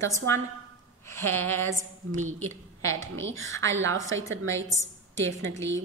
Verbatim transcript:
This one has me. It had me. I love Fated Mates, definitely.